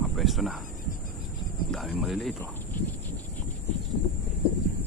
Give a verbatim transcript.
Pwesto na. Daming maliliit oh.